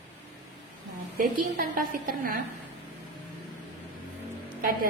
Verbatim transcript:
Nah, daging tanpa feed ternak kadar